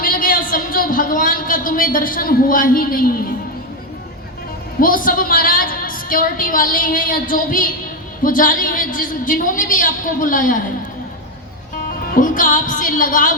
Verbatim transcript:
मिल गया समझो भगवान का तुम्हें दर्शन हुआ ही नहीं है। वो सब महाराज सिक्योरिटी वाले हैं या जो भी पुजारी हैं जिस जिन्होंने भी आपको बुलाया है, उनका आपसे लगाव